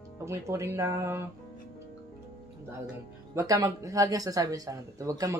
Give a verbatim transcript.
pag may puring na, huwag ka mag, huwag kang sasabi sa akin, huwag kang mag